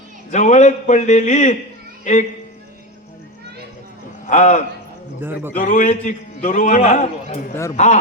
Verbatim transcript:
जवळच पडलेली एक हा दुर्वेची दुर्वा हा